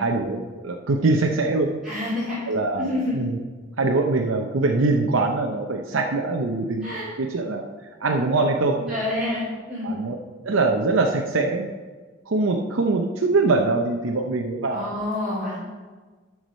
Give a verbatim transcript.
hai đứa là cực kỳ sạch sẽ luôn. À, thế à? Là ừm, hai đứa bọn mình là cứ phải nhìn quán là nó phải sạch đã rồi mới tính cái chuyện là ăn có ngon hay không. Ờ, thế à? Quán Ừm. nó rất là rất là sạch sẽ, không một không một chút vết bẩn nào thì thì bọn mình mới vào. Ồ, wow!